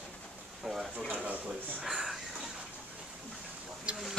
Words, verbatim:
I feel kind of out of place.